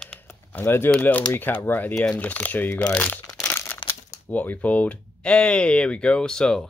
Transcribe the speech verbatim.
I'm going to do a little recap right at the end just to show you guys what we pulled. Hey, here we go. So